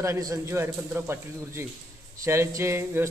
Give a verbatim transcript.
आणि संजीव हरिपंतराव पाटील गुरुजी शाळेचे